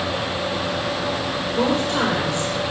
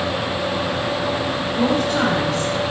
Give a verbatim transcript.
Both times